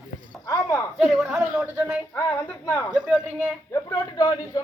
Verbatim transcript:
ஆமா சரி ஒரு ஆளு ஓட்ட சொன்னேன். ஆ வந்துட்டா. எப்படி ஓட்டுறீங்க? எப்படி ஓட்டுட்டோம் நீ?